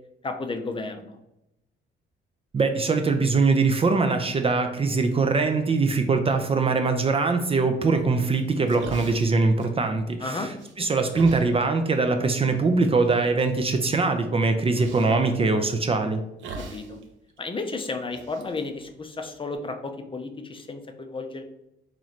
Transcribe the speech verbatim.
capo del governo? Beh, di solito il bisogno di riforma nasce da crisi ricorrenti, difficoltà a formare maggioranze oppure conflitti che bloccano decisioni importanti. Ah, Spesso la spinta arriva anche dalla pressione pubblica o da eventi eccezionali come crisi economiche o sociali. capito. Ma invece se una riforma viene discussa solo tra pochi politici senza coinvolgere